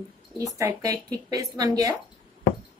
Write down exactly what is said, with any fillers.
इस टाइप का एक थिक पेस्ट बन गया।